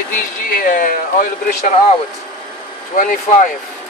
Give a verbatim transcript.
D G uh, oil pressure out twenty-five.